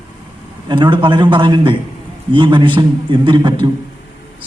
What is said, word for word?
എന്നോട് പലരും പറയുന്നുണ്ട്, ഈ മനുഷ്യൻ എന്തിനു പറ്റും,